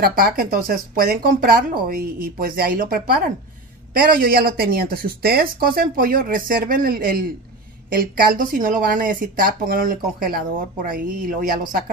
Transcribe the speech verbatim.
Pack, entonces pueden comprarlo y, y pues de ahí lo preparan. Pero yo ya lo tenía. Entonces, si ustedes cocen pollo, reserven el, el, el caldo. Si no lo van a necesitar, pónganlo en el congelador por ahí y luego ya lo sacan.